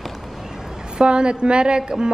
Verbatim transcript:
van het merk